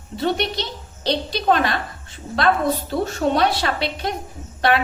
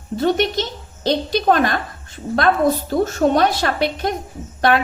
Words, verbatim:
দ্রুতি কি? একটি কণা বা বস্তু সময়ের সাপেক্ষে তার